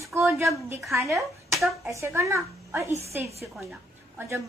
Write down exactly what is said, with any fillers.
इसको जब दिखा रहे हो तब ऐसे करना और इस साइड से खोलना, और जब